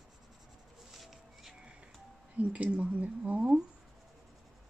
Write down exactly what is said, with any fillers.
Henkel machen wir auch.